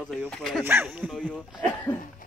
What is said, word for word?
Se dio por ahí, no, yo